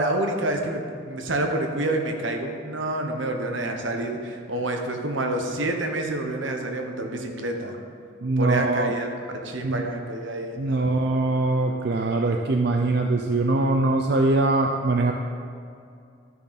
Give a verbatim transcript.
La única vez que me salgo por el cuidado y me caigo, no, no me volvieron a dejar salir. O después, como a los siete meses, me volvieron a dejar salir a montar bicicleta. No. Por esa caída, la chimba que me pegué ahí. No, claro, es que imagínate, si uno no sabía manejar